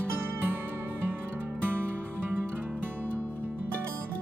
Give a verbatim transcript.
(no speech)